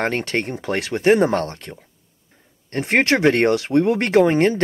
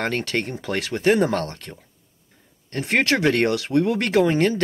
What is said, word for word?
bonding taking place within the molecule. In future videos, we will be going in depth